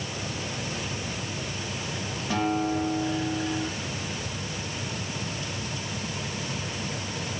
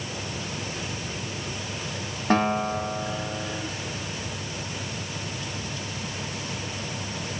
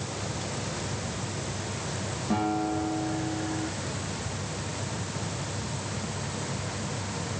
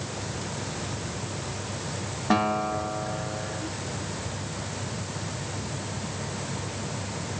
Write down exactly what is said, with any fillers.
(no speech)